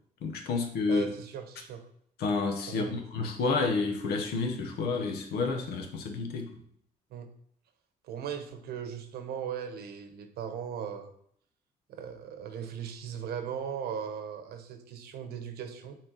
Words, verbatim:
Donc je pense Ouais, que, c'est sûr, c'est sûr. enfin, c'est un Pour, un choix et il faut l'assumer ce choix et c'est- voilà, c'est une responsabilité, quoi. mm. Pour moi, il faut que justement, ouais, les, les parents euh, euh, réfléchissent vraiment euh, à cette question d'éducation.